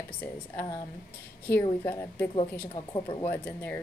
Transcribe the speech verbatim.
campuses. Um, here we've got a big location called Corporate Woods, and there's